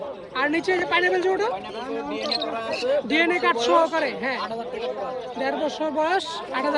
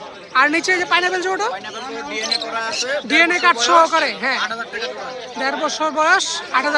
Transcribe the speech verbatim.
আর নিচে যে পাইনাপেল ছোট ডিএনএ কার্ড সহকারে, হ্যাঁ, দেড় বছর বয়স, আট হাজার